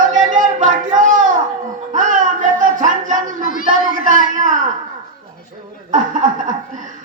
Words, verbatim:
हा मी तर छान छान लुगता लुगता आहे